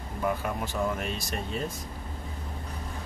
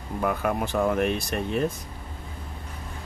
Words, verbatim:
Bajamos a donde dice yes.